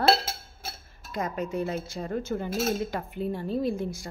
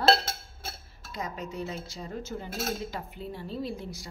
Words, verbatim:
Cap అయితే ఇలా ఇచ్చారు చూడండి. వీళ్ళది టఫ్లిన్ అని వీళ్ళది ఇన్స్టా